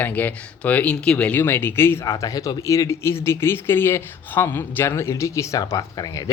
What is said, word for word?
करेंगे तो इनकी वैल्यू में डिक्रीज़ आता है। तो अब इस डिक्रीज़ के लिए हम जर्नल एंट्री किस तरह पास करेंगे।